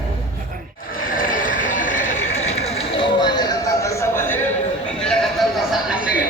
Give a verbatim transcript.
माझ्या तसा म्हणजे मी तिला करता तसा असे